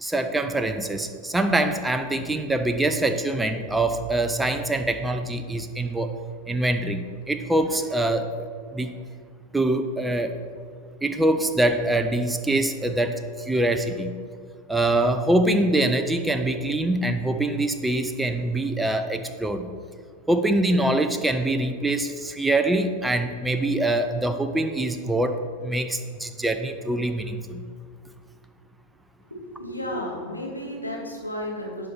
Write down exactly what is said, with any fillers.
circumferences. Sometimes I am thinking the biggest achievement of uh, science and technology is invo- inventory. It hopes uh, the to uh, it hopes that uh, these case uh, that curiosity, uh, hoping the energy can be cleaned and hoping the space can be uh, explored, hoping the knowledge can be replaced fairly, and maybe uh, the hoping is what makes the journey truly meaningful. Yeah, maybe that's why conversation